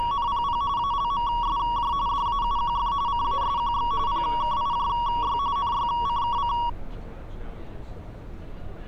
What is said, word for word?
(no speech)